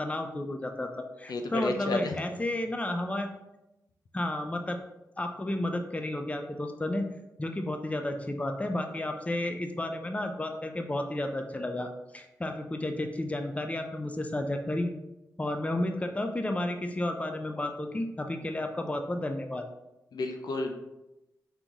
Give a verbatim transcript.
तनाव दूर हो जाता था। ये तो तो बड़ी मतलब अच्छा है। ऐसे ना हमारे हाँ, मतलब आपको भी मदद करी होगी आपके दोस्तों ने, जो कि बहुत ही ज़्यादा अच्छी बात है। बाकी आपसे इस बारे में ना आज बात करके बहुत ही ज़्यादा अच्छा लगा। काफ़ी कुछ अच्छी-अच्छी जानकारी आपने मुझसे साझा करी और मैं उम्मीद करता हूँ फिर हमारी किसी और बारे में बात होगी। अभी के लिए आपका बहुत-बहुत धन्यवाद। बिल्कुल।